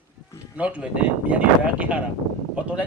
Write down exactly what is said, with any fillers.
no twende miario ya kihara otoria